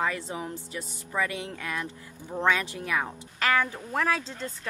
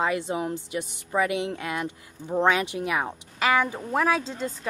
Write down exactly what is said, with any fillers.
rhizomes just spreading and branching out. And when I did discover